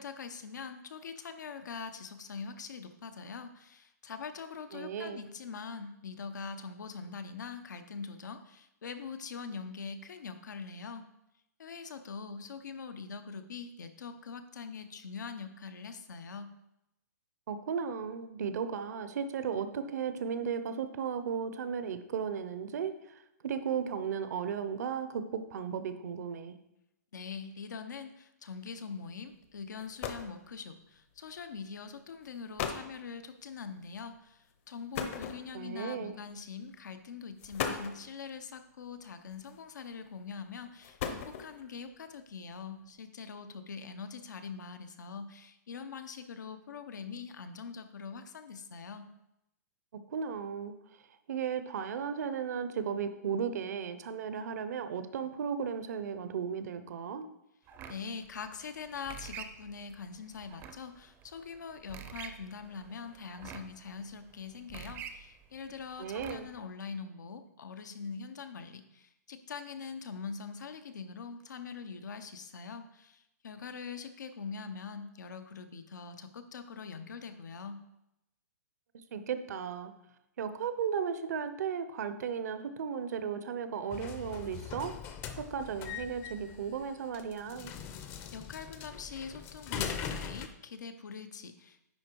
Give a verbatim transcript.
자가 있으면 초기 참여율과 지속성이 확실히 높아져요. 자발적으로도 효과는 네. 있지만 리더가 정보 전달이나 갈등 조정, 외부 지원 연계에 큰 역할을 해요. 해외에서도 소규모 리더 그룹이 네트워크 확장에 중요한 역할을 했어요. 그렇구나. 리더가 실제로 어떻게 주민들과 소통하고 참여를 이끌어내는지, 그리고 겪는 어려움과 극복 방법이 궁금해. 네, 리더는 정기소 모임, 의견 수렴 워크숍, 소셜미디어 소통 등으로 참여를 촉진하는데요. 정보 불균형이나 네. 무관심, 갈등도 있지만 신뢰를 쌓고 작은 성공 사례를 공유하며 극복하는 게 효과적이에요. 실제로 독일 에너지 자립 마을에서 이런 방식으로 프로그램이 안정적으로 확산됐어요. 그렇구나. 이게 다양한 세대나 직업이 고르게 참여를 하려면 어떤 프로그램 설계가 도움이 될까? 네, 각 세대나 직업군의 관심사에 맞춰 소규모 역할 분담을 하면 다양성이 자연스럽게 생겨요. 예를 들어 청년은 네. 온라인 홍보, 어르신은 현장 관리, 직장인은 전문성 살리기 등으로 참여를 유도할 수 있어요. 결과를 쉽게 공유하면 여러 그룹이 더 적극적으로 연결되고요. 할 수 있겠다. 역할 분담을 시도할 때 갈등이나 소통 문제로 참여가 어려운 경우도 있어? 효과적인 해결책이 궁금해서 말이야. 역할 분담 시 소통 불가피, 기대 불일치,